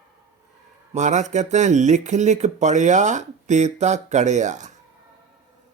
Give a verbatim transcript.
महाराज कहते हैं लिख लिख पढ़िया तेता कड़िया।